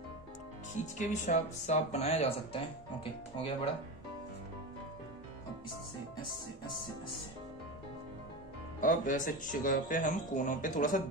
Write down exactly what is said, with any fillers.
खींच के भी साफ साफ बनाया जा सकता है। ओके, हो गया बड़ा। अब इससे ऐसे ऐसे ऐसे, अब ऐसे जगह पे हम कोनों पे थोड़ा सा